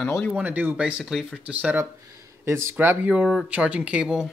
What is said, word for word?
And all you want to do basically for to set up is grab your charging cable